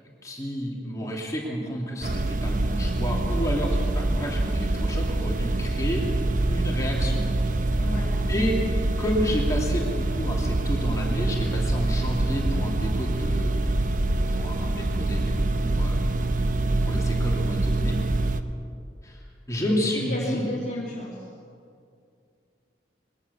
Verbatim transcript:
qui m'aurait fait comprendre que ça n'était pas le bon choix, ou alors, bah, moi j'avais l'électrochoc, aurait pu créer une réaction. Et comme j'ai passé le concours assez tôt dans l'année, j'ai passé en janvier pour un dépôt de, pour un dépôt des concours pour les écoles au mois de mai. Je me suis dit.